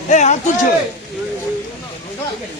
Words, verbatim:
এ হাত তুলছো